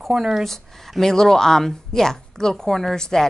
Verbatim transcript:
corners, I mean little, um, yeah, little corners that